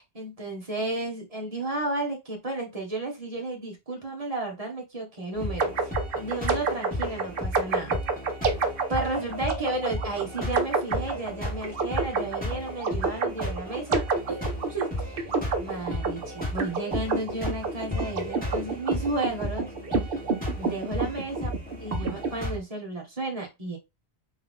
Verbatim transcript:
Entonces él dijo, ah, vale, qué pena. Entonces yo le escribí, yo le dije, discúlpame, la verdad me equivoqué de números. Y dijo, no, tranquila, no pasa nada. Pues resulta que, bueno, ahí sí ya me fijé, ya llamé al Kera, ya vinieron, me ayudaron, llevé la mesa. Madre chica, voy llegando yo a la casa de ellos, entonces mis suegros, dejo la mesa y yo me cuando el celular suena y